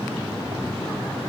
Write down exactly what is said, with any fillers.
(no speech)